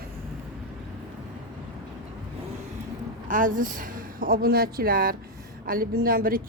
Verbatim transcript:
Aziz obunachilar, hali bundan bir ikki